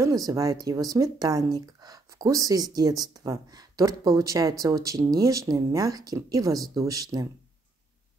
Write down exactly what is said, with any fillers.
Называют его сметанник, вкус из детства. Торт получается очень нежным, мягким и воздушным.